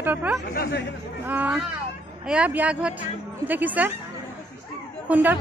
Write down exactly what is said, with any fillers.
এয়া বিয়া ঘট দেখিছে সুন্দৰ